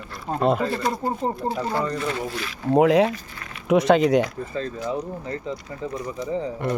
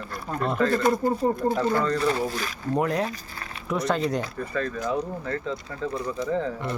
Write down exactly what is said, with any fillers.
ಮೂಳೆ ಟ್ವಿಸ್ಟ್ ಆಗಿದೆ ಟ್ವಿಸ್ಟ್ ಆಗಿದೆ ಅವರು ನೈಟ್ ಹತ್ತು ಗಂಟೆ ಬರ್ಬೇಕಾದ್ರೆ